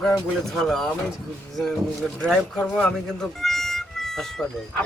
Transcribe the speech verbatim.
আমি বলে ভালো আমি ড্রাইভ করবো আমি কিন্তু হাসপাতালে